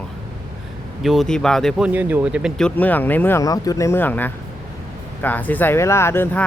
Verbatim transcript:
อยู่ที่บ่าวเตพุ่นยืนอยู่จะเป็นจุดเมืองในเมืองเนาะจุดในเมืองนะกะสิใส่เวลาเดินทาง